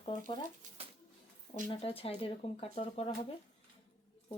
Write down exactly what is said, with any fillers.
কাটর করা, অন্যটা সাইড এরকম কাটর করা হবে।